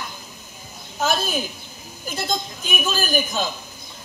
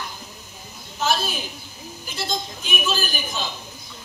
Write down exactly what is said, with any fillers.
আরে এটা তো কি করে লেখা?